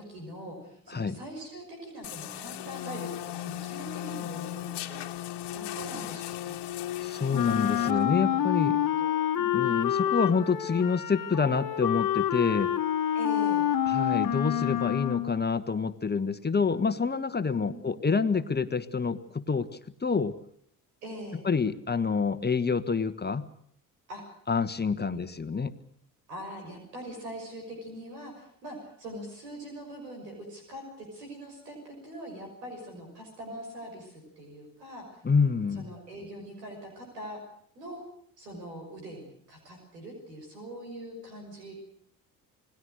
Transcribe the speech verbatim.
時のそのはい。最終的なその判断材料って何に決めてるのに感じたんでしょうか？そうなんですよね。やっぱり、うん、そこが本当次のステップだなって思ってて、ええ、はい、どうすればいいのかなと思ってるんですけど、ま、そんな中でも、こう選んでくれた人のことを聞くと、ええ。やっぱりあの、営業というか、あ、安心感ですよね。ああ、やっぱり最終的には、まあ、その数字の部分で打ち勝って次のステップっていうのはやっぱりそのカスタマーサービスっていうか、うん。その営業に行かれた方のその腕にかかってるっていうそういう感じ